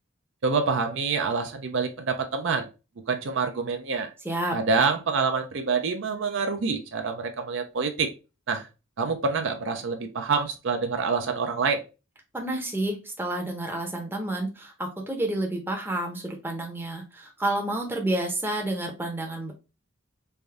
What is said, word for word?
Coba pahami alasan dibalik pendapat teman, bukan cuma argumennya. Siap. Kadang pengalaman pribadi memengaruhi cara mereka melihat politik. Nah, kamu pernah nggak merasa lebih paham setelah dengar alasan orang lain? Pernah sih, setelah dengar alasan teman, aku tuh jadi lebih paham sudut pandangnya. Kalau mau terbiasa dengar pandangan